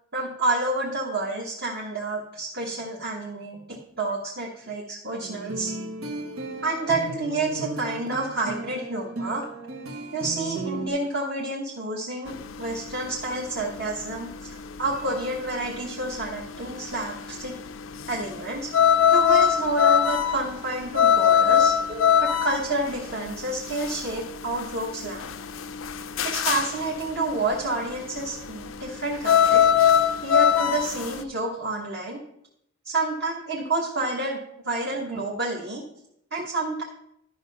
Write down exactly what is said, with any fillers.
from all over the world, stand up, special anime, TikToks, Netflix, originals, and that creates a kind of hybrid humor. You see Indian comedians using Western style sarcasm or Korean variety shows adapting slapstick elements. Humor is no longer confined to borders, but cultural differences still shape how jokes land. It's fascinating to watch audiences in different countries react to the same joke online. Sometimes it goes viral, viral globally, and sometimes